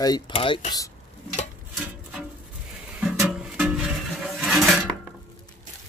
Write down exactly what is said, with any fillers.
eight pipes.